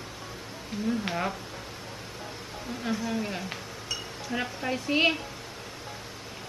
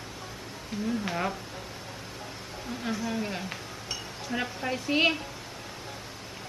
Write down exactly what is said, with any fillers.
Hmm, harap. Ang ahang yan. Harap spicy.